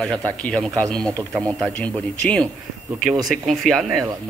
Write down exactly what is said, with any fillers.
ela já tá aqui, já no caso no motor que tá montadinho, bonitinho, do que você confiar nela.